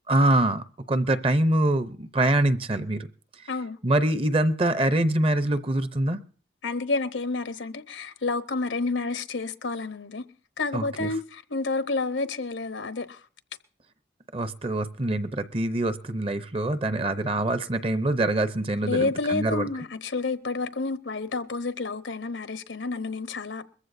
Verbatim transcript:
ఆ! కొంత టైము ప్రయాణించాలి మీరు. అవును. మరి ఇదంతా అరేంజ్డ్ మ్యారేజ్‌లో కుదురుతుందా? అందుకే నాకేం మ్యారేజ్ అంటే లవ్ కమ్ అరేంజ్ మ్యారేజ్ చేసుకోవాలని ఉంది. కాకపోతే ఓకే. ఫ్ ఇంతవరకు లవ్వే చేయలేదు. అదే వస్తు వస్తుందిలెండి. ప్రతీదీ వస్తుంది లైఫ్‌లో. దాని అది రావాల్సిన టైంలో, జరగాల్సిన టైంలో లేదు జరుగుతుంది. లేదు. కంగారు పడకండి. యాక్చువల్‌గా ఇప్పటి వరకు నేను క్వైట్ అపోజిట్ లవ్‌కైనా, మ్యారేజ్‌కైనా నన్ను నేను చాలా